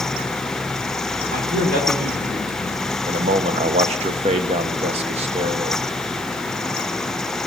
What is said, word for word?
In a moment, I watched her fade down the dusty stairway.